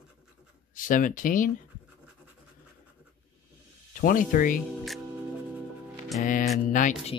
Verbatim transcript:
seventeen, twenty-three, and nineteen.